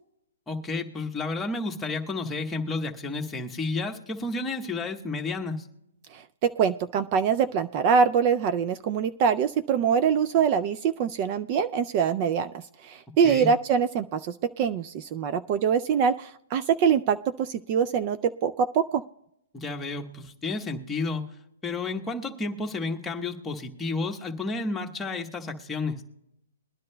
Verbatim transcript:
Ok, pues la verdad me gustaría conocer ejemplos de acciones sencillas que funcionen en ciudades medianas. Te cuento, campañas de plantar árboles, jardines comunitarios y promover el uso de la bici funcionan bien en ciudades medianas. Ok, Dividir acciones en pasos pequeños y sumar apoyo vecinal hace que el impacto positivo se note poco a poco. ya veo, pues tiene sentido, pero ¿en cuánto tiempo se ven cambios positivos al poner en marcha estas acciones?